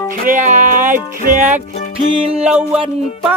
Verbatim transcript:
Crack, crack, Pilawan pa.